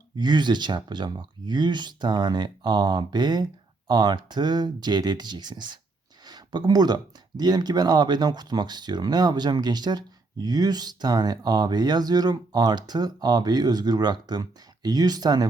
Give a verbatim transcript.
yüz ile çarpacağım bak. yüz tane A B artı C D diyeceksiniz. Bakın burada diyelim ki ben A B'den kurtulmak istiyorum. Ne yapacağım gençler? yüz tane A B yazıyorum artı A B'yi özgür bıraktım. E yüz tane